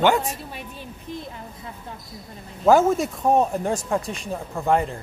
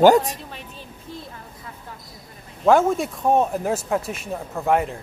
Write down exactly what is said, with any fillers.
What? When I do my D N P, I'll have docs in front of my name. Why would they call a nurse practitioner a provider?